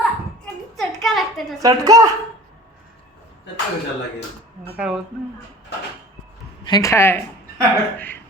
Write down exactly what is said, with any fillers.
चटका लागतो. चटका चटका कशाला लागेल? काय होत नाही काय